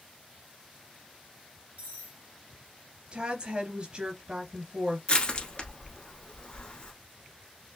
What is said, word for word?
Tad's head was jerked back and forth.